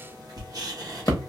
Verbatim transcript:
(no speech)